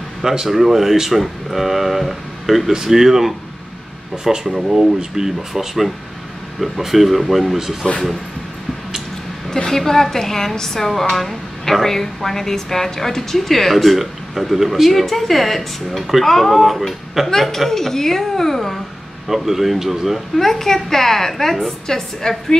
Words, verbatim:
That's a really nice one. Uh, out the three of them, my first one will always be my first one, but my favourite one was the third one. Did people have to hand sew on every uh, one of these badges, or did you do it? I do it. I did it myself. You did it? Yeah, I'm quite clever oh, that way. Look at you! Up the Rangers, eh? Look at that. That's yeah. just a pre